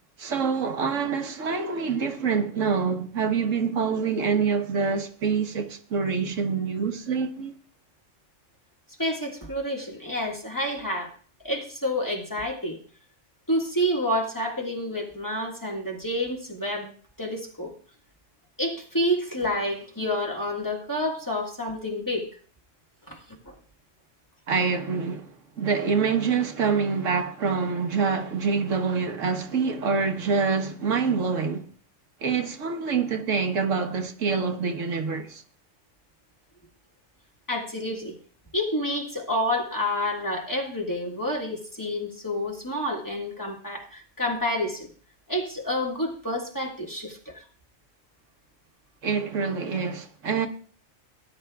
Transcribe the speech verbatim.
So, on a slightly different note, have you been following any of the space exploration news lately? Space exploration, yes, I have. It's so exciting to see what's happening with Mars and the James Webb telescope. It feels like you're on the cusp of something big. I agree. The images coming back from J- JWST are just mind blowing. It's humbling to think about the scale of the universe. Absolutely. It makes all our uh, everyday worries seem so small in compa- comparison. It's a good perspective shifter. It really is. And